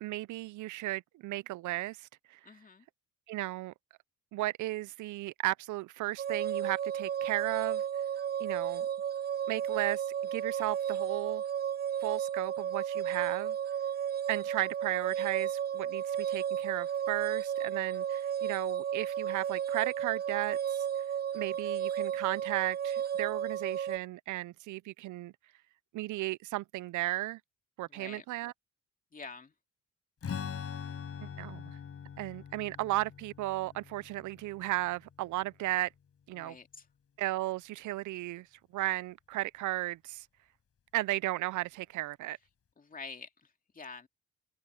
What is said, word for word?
maybe you should make a list. Mhm. You know, what is the absolute first thing you have to take care of? You know, make a list, give yourself the whole full scope of what you have and try to prioritize what needs to be taken care of first. And then, you know, if you have like credit card debts, maybe you can contact their organization and see if you can mediate something there for a payment Right. plan. Yeah. No. And I mean, a lot of people unfortunately do have a lot of debt, you know, Right. bills, utilities, rent, credit cards, and they don't know how to take care of it. Right. Yeah.